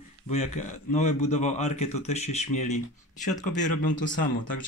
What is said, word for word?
bo jak Noe budował arkę, to też się śmieli. Świadkowie robią to samo, także